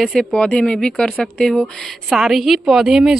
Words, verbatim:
ऐसे पौधे में भी कर सकते हो। सारे ही पौधे में